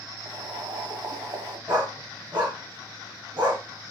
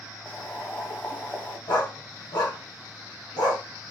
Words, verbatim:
(no speech)